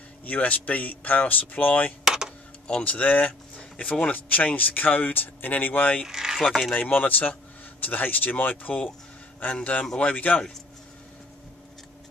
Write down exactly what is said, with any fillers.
U S B power supply onto there. If I want to change the code in any way, plug in a monitor to the H D M I port, and um, away we go.